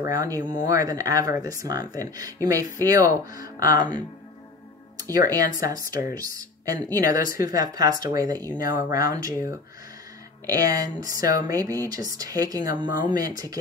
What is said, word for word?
around you more than ever this month. And you may feel um, your ancestors and, you know, those who have passed away that you know around you. And so maybe just taking a moment to get